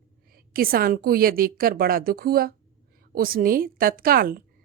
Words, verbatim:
किसान को यह देखकर बड़ा दुख हुआ। उसने तत्काल